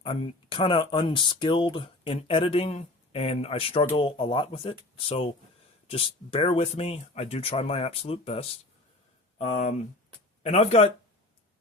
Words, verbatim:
I'm kind of unskilled in editing, and I struggle a lot with it. So just bear with me. I do try my absolute best. Um, and I've got